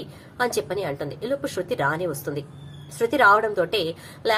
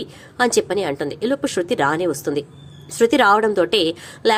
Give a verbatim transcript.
అని చెప్పని అంటుంది. ఈలోపు శృతి రానే వస్తుంది. శృతి రావడంతో